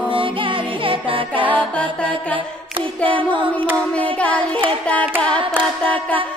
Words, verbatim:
Megali hetaka pataka, site momi mo megali hetaka pataka.